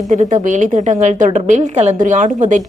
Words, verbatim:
திருத்த வேலை திட்டங்கள் தொடர்பில் கலந்துரையாடுவதற்கு